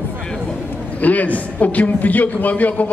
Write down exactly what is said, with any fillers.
Yes, ukimpigia ukimwambia kwamba